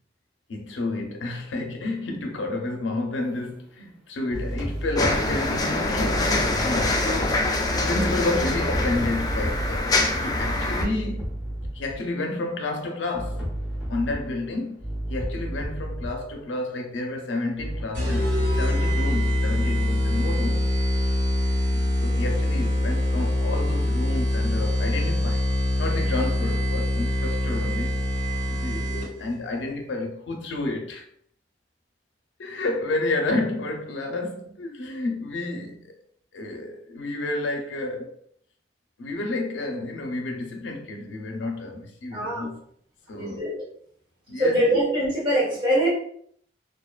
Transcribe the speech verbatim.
He threw it, like he took out of his mouth and just threw it, and it fell on him. And the principal was really offended. Like he actually, he actually went from class to class on that building. He actually went from class to class. Like there were seventeen classes, seventeen rooms, seventeen rooms, and more rooms. So he actually went from all those rooms and uh, identified, not the ground floor, of course, on the first floor only, the, and identify like, who threw it. When he arrived for class, we uh, we were like uh, we were like uh, you know we were disciplined kids. We were not uh, mischievous Ah, ones. is So it? So yes, did yes. the principal expel him?